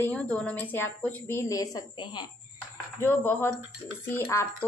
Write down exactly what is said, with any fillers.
दोनों में से आप कुछ भी ले सकते हैं, जो बहुत सी आपको